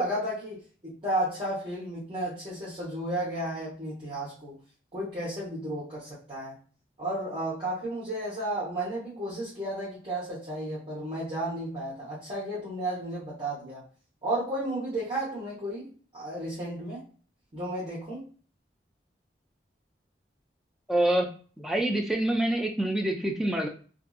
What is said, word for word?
लगा था कि इतना अच्छा फिल्म इतने अच्छे से सजोया गया है अपने इतिहास को, कोई कैसे विद्रोह कर सकता है। और अ, काफी मुझे ऐसा मैंने भी कोशिश किया था कि क्या सच्चाई है, पर मैं जान नहीं पाया था। अच्छा किया तुमने आज मुझे बता दिया। और कोई मूवी देखा है तुमने कोई रिसेंट में जो मैं देखूं? अ, भाई रिसेंट में मैंने एक मूवी देखी थी, मर्द।